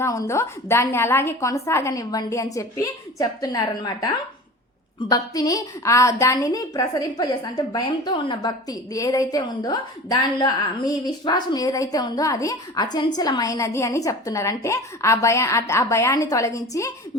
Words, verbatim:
ఉందో దాన్ని అలాగే కొనసాగనివ్వండి అని చెప్పి చెప్తున్నారనమాట. భక్తిని దానిని ప్రసరింపజేస్తుంది. అంటే భయంతో ఉన్న భక్తి ఏదైతే ఉందో దానిలో మీ విశ్వాసం ఏదైతే ఉందో అది అచంచలమైనది అని చెప్తున్నారు. అంటే ఆ భయ ఆ భయాన్ని తొలగించి